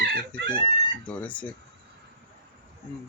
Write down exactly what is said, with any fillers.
এটা থেকে ধরেছে